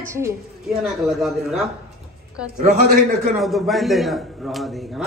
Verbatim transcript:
छी ये ना लगा दे रा रह दे न कना तो बांध दे ना रह दे